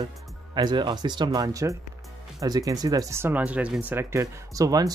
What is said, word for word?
as a, a system launcher. As you can see, the system launcher has been selected. So once